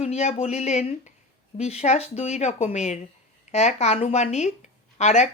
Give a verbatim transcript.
শুনিয়া বলিলেন, বিশ্বাস দুই রকমের, এক আনুমানিক আর এক